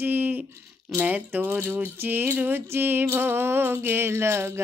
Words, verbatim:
मैं तो रुचि रुचि भोग लगा।